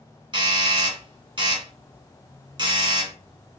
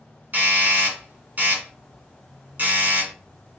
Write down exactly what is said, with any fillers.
(no speech)